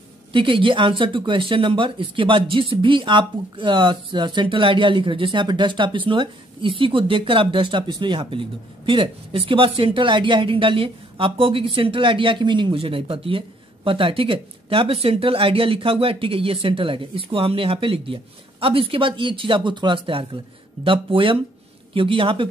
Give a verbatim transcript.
ठीक है, ये आंसर टू क्वेश्चन नंबर। इसके बाद जिस भी आप सेंट्रल आइडिया लिख रहे हो, जैसे यहाँ पे डस्ट ऑफ स्नो है, इसी को देखकर आप डस्ट ऑफ स्नो यहाँ पे लिख दो। फिर है इसके बाद सेंट्रल आइडिया हेडिंग डालिए। आप कहोगे कि सेंट्रल आइडिया की मीनिंग मुझे नहीं पता है पता है ठीक है, तो यहाँ पे सेंट्रल आइडिया लिखा हुआ है। ठीक है, ये सेंट्रल आइडिया, इसको हमने यहाँ पे लिख दिया। अब इसके बाद एक चीज आपको थोड़ा सा तैयार करना, द पोयम, क्योंकि यहाँ पे